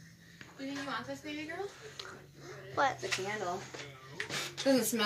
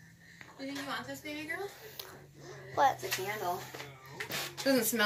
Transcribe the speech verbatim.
You think you want this, baby girl? What? It's a candle. Doesn't smell